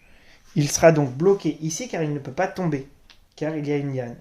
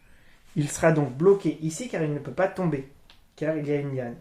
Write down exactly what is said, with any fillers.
Il sera donc bloqué ici car il ne peut pas tomber, car il y a une liane.